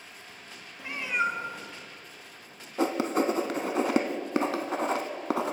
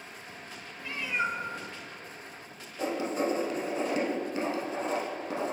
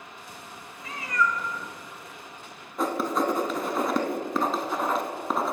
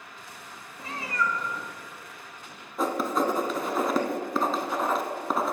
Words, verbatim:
(no speech)